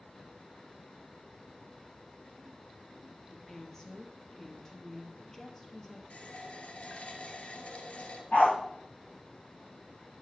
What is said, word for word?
Answer came to me just as I